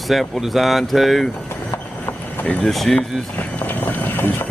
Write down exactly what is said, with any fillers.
Simple design too. He just uses